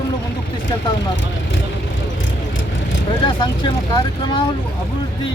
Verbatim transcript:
ముందుకు తీసుకెళ్తా ఉన్నారు. ప్రజా సంక్షేమ కార్యక్రమాలు, అభివృద్ధి